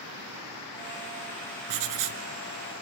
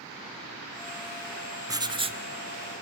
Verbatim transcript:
(no speech)